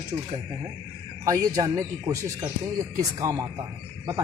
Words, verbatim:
चूर कहते हैं। आइए जानने की कोशिश करते हैं ये किस काम आता है। बताएं।